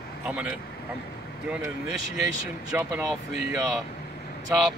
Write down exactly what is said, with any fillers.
I'm gonna, I'm doing an initiation, jumping off the uh, top